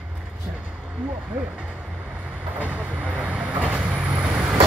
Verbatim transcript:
우와, 배.